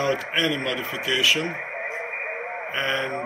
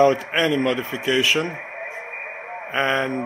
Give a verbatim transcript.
without any modification, and